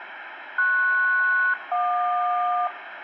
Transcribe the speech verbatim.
(no speech)